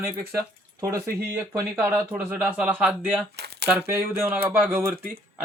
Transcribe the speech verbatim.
पेक्षा थोडस ही एक फणी काढा, थोडस डासाला हात द्या, करप्या येऊ देऊ नका बागावरती.